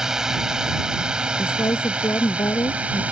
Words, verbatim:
A slice of bread and butter,